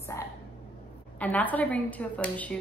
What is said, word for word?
set. And that's what I bring to a photo shoot.